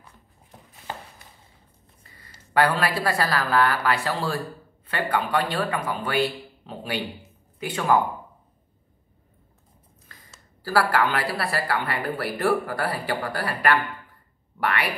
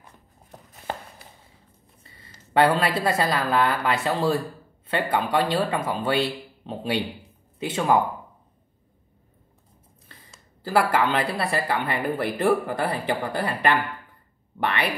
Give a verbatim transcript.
Bài hôm nay chúng ta sẽ làm là bài sáu mươi, phép cộng có nhớ trong phạm vi một nghìn, tiết số một. Chúng ta cộng này chúng ta sẽ cộng hàng đơn vị trước rồi tới hàng chục rồi tới hàng trăm. bảy